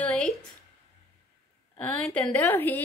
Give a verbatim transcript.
Leito. Ah, entendeu? Ri.